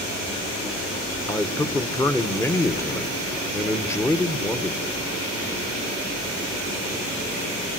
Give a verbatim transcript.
I took them turning many a joint and enjoyed them wonderfully.